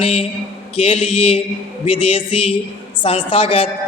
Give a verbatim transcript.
के लिए विदेशी संस्थागत